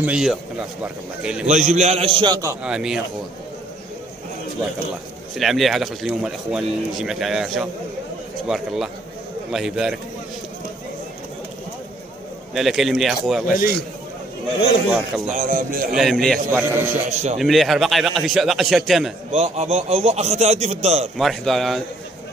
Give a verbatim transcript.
معي الله تبارك الله. كاين الله يجيب لها العشاقه. امين اخويا تبارك الله. سلعه مليحه دخلت اليوم الاخوان لجمعيه العياشه تبارك الله. الله يبارك. لا لا كاين المليح اخويا الله يخليك تبارك الله. لا المليح تبارك الله. المليح باقي باقي في باقي شاد الثمن. باقي باقي اختي عندي في الدار. مرحبا.